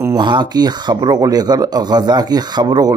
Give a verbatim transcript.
वहाँ की खबरों को लेकर, गजा की खबरों को